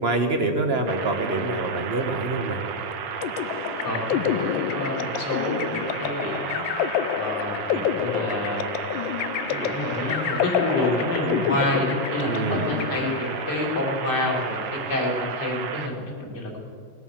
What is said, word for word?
Ngoài những cái điểm đó ra, bạn còn cái điểm nào mà bạn nhớ mãi nữa hông bạn? Còn có, ơ, một số những cái điểm, ờ, kiểu như là cái điểm mà nó cái vườn cái vườn hoa đi, ý là mình thích thay cái bông hoa, cái cây thay cái hình, ví dụ như là